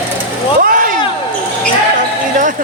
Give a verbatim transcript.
Wow!